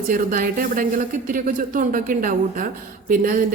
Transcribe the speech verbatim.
ചെറുതായിട്ട് എവിടെയെങ്കിലുമൊക്കെ ഇത്തിരിയൊക്കെ തൊണ്ടൊക്കെ ഉണ്ടാവും കേട്ടോ. പിന്നെ അതിൻ്റെ